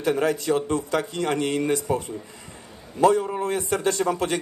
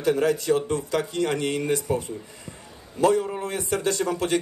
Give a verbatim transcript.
ten rajd się odbył w taki, a nie inny sposób. Moją rolą jest serdecznie wam podziękować.